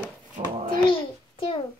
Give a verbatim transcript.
four, three, two,